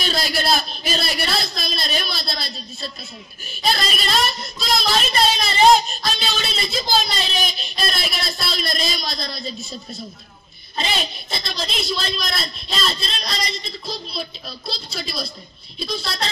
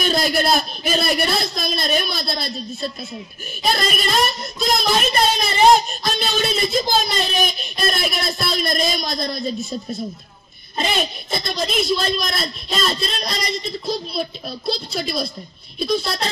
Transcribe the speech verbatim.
रायगडा हे रायगडा सांगणार रे माझा राजा दिसत कसा होता. हे रायगडा तुला माहित आहे ना रे आम्ही एवढे नजीक कोण नाही रे. हे रायगडा सांगणार रे माझा राजा दिसत कसा होता. अरे छत्रपती शिवाजी महाराज हे आचरण करायचे खूप मोठी खूप छोटी गोष्ट आहे. इथून सातारा